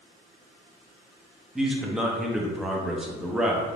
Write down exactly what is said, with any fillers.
These could not hinder the progress of the route.